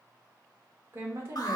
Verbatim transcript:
Kaymatin